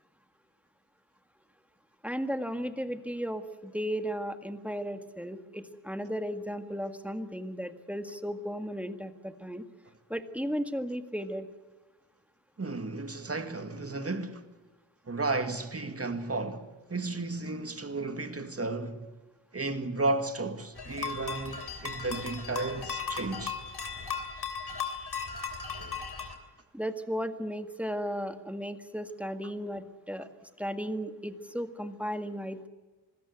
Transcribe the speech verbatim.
And the longevity of their uh, empire itself, it's another example of something that felt so permanent at the time but eventually faded. Hmm, it's a cycle, isn't it? Rise, peak, and fall. History seems to repeat itself in broad strokes, even if the details change. That's what makes uh, makes uh, studying at uh, studying it so compelling, I think.